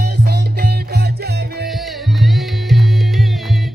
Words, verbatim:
(no speech)